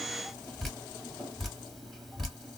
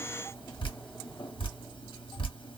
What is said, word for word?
(no speech)